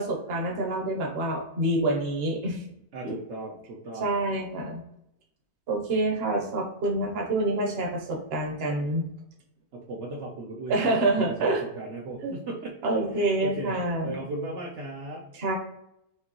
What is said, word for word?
ประสบการณ์น่าจะเล่าได้แบบว่าดีกว่านี้ อาถูกต้องถูกต้อใช่งค่ะ โอเคค่ะ ขอบคุณนะคะที่วันนี้มาแชร์ประสบการณ์กัน ครับผมก็ต้องขอบคุณคุณอุ้ยด้วยที่มาแชร์ประสบการณ์ให้ผม โอเคโอเคค่ะ ขอบคุณมากๆครับครับ